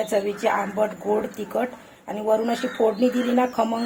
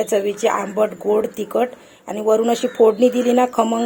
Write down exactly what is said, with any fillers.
चवीची आंबट गोड तिखट आणि वरून अशी फोडणी दिली ना खमंग